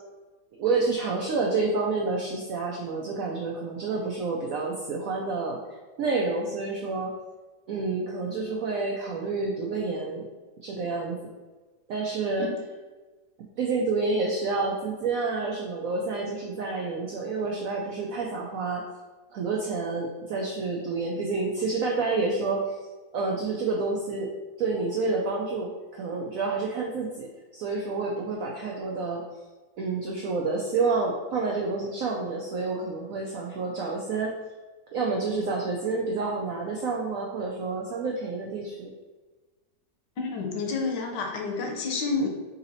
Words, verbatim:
我也去尝试了这一方面的实习啊什么的，就感觉可能真的不是我比较喜欢的内容，所以说，嗯，可能就是会考虑读个研这个样子。但是，毕竟读研也需要资金啊什么的，我现在就是在研究，因为我实在不是太想花很多钱再去读研，毕竟其实大家也说，嗯，就是这个东西对你就业的帮助，可能主要还是看自己，所以说我也不会把太多的。嗯，就是我的希望放在这个东西上面，所以我可能会想说找一些，要么就是奖学金比较好拿的项目啊，或者说相对便宜的地区。嗯，你这个想法，啊，你刚其实你